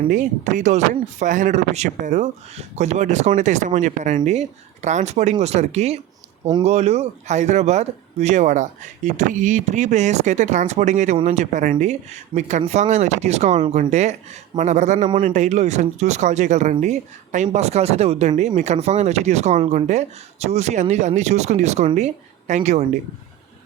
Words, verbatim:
అండి three thousand five hundred rupees చెప్పారు. కొద్దిగా డిస్కౌంట్ అయితే ఇస్తామని చెప్పారండి. ట్రాన్స్పోర్టింగ్ వచ్చేసరికి ఒంగోలు, హైదరాబాద్, విజయవాడ ఈ త్రీ ఈ త్రీ ప్లేసెస్కి అయితే ట్రాన్స్పోర్టింగ్ అయితే ఉందని చెప్పారండి. మీకు కన్ఫామ్గా వచ్చి తీసుకోవాలనుకుంటే మన బ్రదర్ నెంబర్ నేను టైట్లో చూసి కాల్ చేయగలరండి. టైంపాస్ కాల్స్ అయితే వద్దండి. మీకు కన్ఫామ్గా వచ్చి తీసుకోవాలనుకుంటే చూసి అన్ని అన్నీ చూసుకుని తీసుకోండి. థ్యాంక్ యూ అండి.